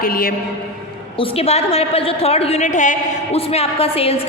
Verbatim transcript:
के लिए। उसके बाद हमारे पास जो थर्ड यूनिट है उसमें आपका सेल्स